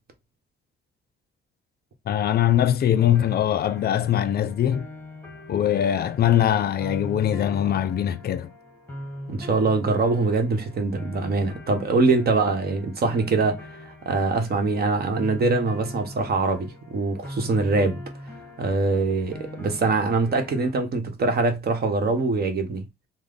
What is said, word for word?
آه، انا عن نفسي ممكن اه ابدا اسمع الناس دي، واتمنى يعجبوني زي ما هم عاجبينك كده. ان شاء الله جربهم بجد مش هتندم بامانه. طب قول لي انت بقى، يعني انصحني كده. آه، اسمع مين؟ انا أنا نادرا ما بسمع بصراحه عربي وخصوصا الراب. آه، بس انا انا متاكد ان انت ممكن تقترح عليا اقتراح واجربه ويعجبني.